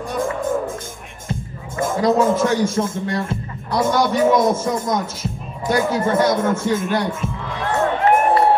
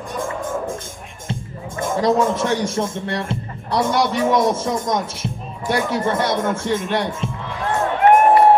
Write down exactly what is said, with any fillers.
And I want to tell you something, man. I love you all so much. Thank you for having us here today.